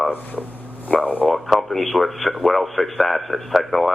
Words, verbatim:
uh, well, companies with well fixed assets, technological.